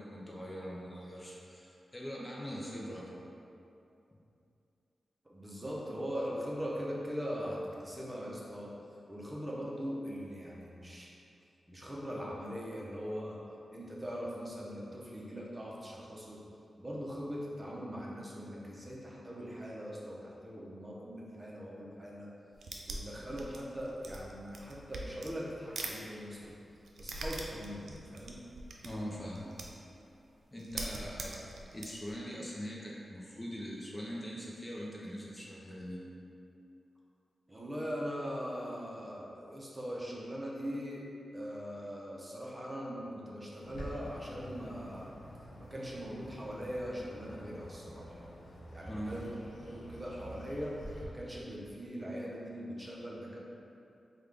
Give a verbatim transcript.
ممكن تغير وما تغيرش. خبرة الأهم من الخبرة. بالظبط، هو الخبرة كده كده هتكتسبها يا اسطى، والخبرة برضو اللي يعني مش مش خبرة العملية اللي هو انت تعرف مثلا ان الطفل يجي لك تعرف تشخصه، برضو خبرة التعامل مع الناس وانك ازاي تحتوي الحالة يا اسطى، وتحتوي ام الحالة وابو الحالة وتدخلهم، حتى يعني حتى مش هقول لك تضحك عليهم يا اسطى، بس حاول تفهمهم، فاهم؟ اه فاهم. انت الشغلانة دي اصلا هي كانت المفروض الشغلانة اللي انت نفسك فيها، ولا انت كان نفسك تشتغل دي؟ والله انا يا اسطى الشغلانه دي آه، الصراحه انا كنت بشتغلها عشان ما ما كانش موجود حواليا شغلانه غيرها الصراحه، يعني اه مجال الطب كده حواليا ما كانش غير فيه العياده دي اللي بتشغل دكاتره